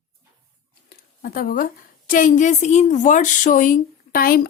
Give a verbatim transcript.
आता बघा, changes in word showing time